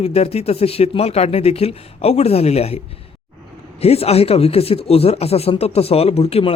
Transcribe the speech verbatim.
विद्यार्थी तसेच शेतमाल काढणे देखील अवघड झालेले आहे. हेच आहे का विकसित ओझर, असा संतप्त सवाल बुडकी